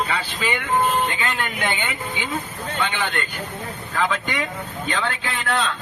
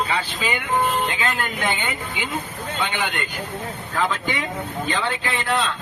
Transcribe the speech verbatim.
Kashmir again and again in Bangladesh. కాబట్టి ఎవరికైనా